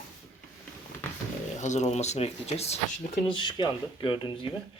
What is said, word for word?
Ee, hazır olmasını bekleyeceğiz. Şimdi kırmızı ışık yandı gördüğünüz gibi.